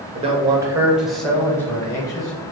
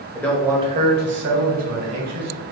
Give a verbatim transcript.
I don't want her to settle into an anxious